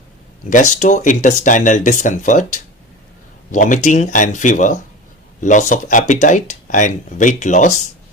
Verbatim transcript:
gastrointestinal discomfort, vomiting and fever, loss of appetite and weight loss,